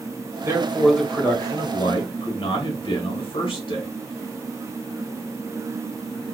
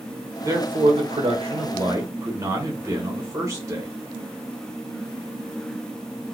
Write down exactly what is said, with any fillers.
Therefore, the production of light could not have been on the first day.